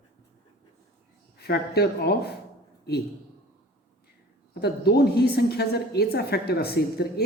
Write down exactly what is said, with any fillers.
Factor of ए. आता दोन ही संख्या जर एचा फॅक्टर असेल तर ए